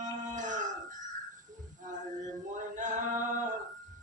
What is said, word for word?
আরে ময়না